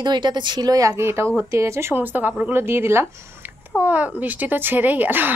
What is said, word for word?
কিন্তু এটা তো ছিলই আগে, এটাও ভর্তি হয়ে গেছে, সমস্ত কাপড়গুলো দিয়ে দিলাম। তো বৃষ্টি তো ছেড়েই গেল।